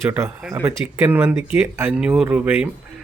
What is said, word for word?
കേട്ടോ. അപ്പോൾ ചിക്കൻ മന്തിക്ക് അഞ്ഞൂറ് രൂപയും